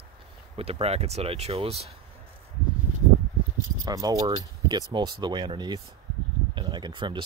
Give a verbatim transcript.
with the brackets that I chose. My mower gets most of the way underneath, and then I can trim just